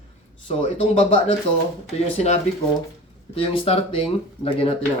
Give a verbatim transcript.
So, itong baba na to, ito yung sinabi ko, ito yung starting, lagyan natin ng